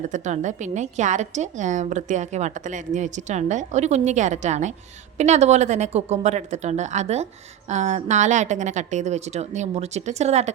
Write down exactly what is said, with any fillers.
എടുത്തിട്ടുണ്ട്. പിന്നെ ക്യാരറ്റ് വൃത്തിയാക്കി വട്ടത്തിൽ അരിഞ്ഞ് വെച്ചിട്ടുണ്ട്, ഒരു കുഞ്ഞ് ക്യാരറ്റാണ്. പിന്നെ അതുപോലെ തന്നെ കുക്കുംബർ എടുത്തിട്ടുണ്ട്, അത് നാലായിട്ട് ഇങ്ങനെ കട്ട് ചെയ്ത് വെച്ചിട്ട് മുറിച്ചിട്ട് ചെറുതായിട്ട്